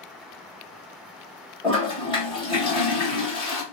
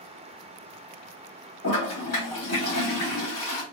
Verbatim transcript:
(no speech)